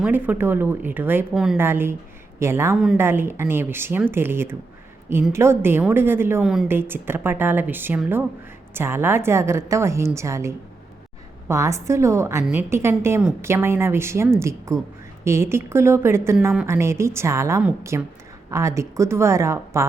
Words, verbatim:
గుమ్మడి ఫోటోలు ఎటువైపు ఉండాలి, ఎలా ఉండాలి అనే విషయం తెలియదు. ఇంట్లో దేవుడి గదిలో ఉండే చిత్రపటాల విషయంలో చాలా జాగ్రత్త వహించాలి. వాస్తులో అన్నిటికంటే ముఖ్యమైన విషయం దిక్కు. ఏ దిక్కులో పెడుతున్నాం అనేది చాలా ముఖ్యం. ఆ దిక్కు ద్వారా